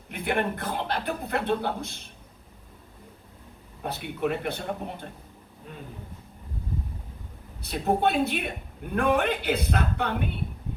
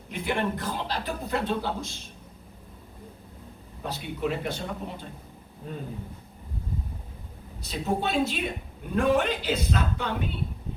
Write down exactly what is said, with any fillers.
lui faire un grand bateau pour faire de l'eau de la bouche. Parce qu'il connaît personne pour monter. Mm. C'est pourquoi il dit Noé et sa famille